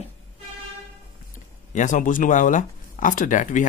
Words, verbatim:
यहाँसम्म बुझ्नुभयो होला. After that we